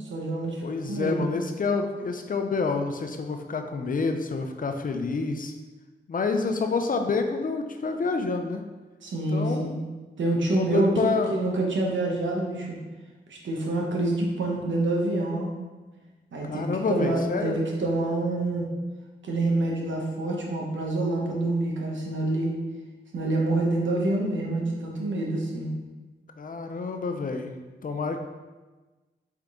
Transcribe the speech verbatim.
Pois é, mano, esse que é o, esse que é o B O. Não sei se eu vou ficar com medo, se eu vou ficar feliz. Mas eu só vou saber quando eu estiver viajando, né? Sim, Então, sim. Tem um tio meu eu que, que pra. nunca tinha viajado, bicho. Bicho, teve foi uma crise de pânico dentro do avião, ó. Aí teve que Caramba, velho, tomar, teve sério? que tomar um, aquele remédio lá forte, um alprazolam pra dormir, cara. Senão ele, senão ele ia morrer dentro do avião mesmo, de tanto medo, assim. Caramba, velho. Tomara.